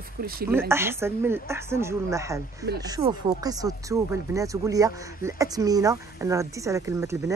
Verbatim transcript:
في كل شيء من احسن من الاحسن جو المحل. شوفوا قيسوا الثوب البنات وقول لي الاثمنه. انا رديت على كلمه البنات.